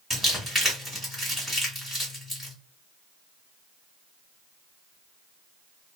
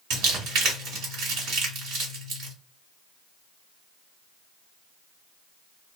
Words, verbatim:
(no speech)